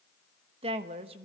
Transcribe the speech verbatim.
Danglars